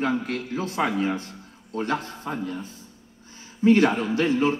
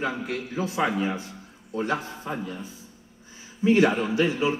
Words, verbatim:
Aunque los fañas o las fañas migraron del norte